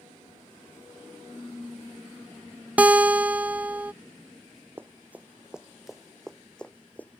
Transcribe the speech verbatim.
(no speech)